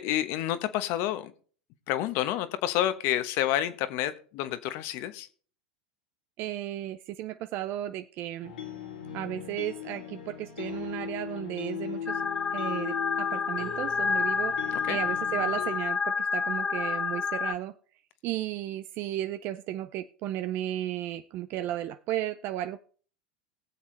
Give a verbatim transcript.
¿Y y no te ha pasado? Pregunto, ¿no? ¿No te ha pasado que se va el Internet donde tú resides? Eh, sí, sí me ha pasado de que a veces aquí, porque estoy en un área donde es de muchos, eh, apartamentos donde vivo, eh, Okey. a veces se va la señal porque está como que muy cerrado. Y sí, es de que a veces tengo que ponerme como que al lado de la puerta o algo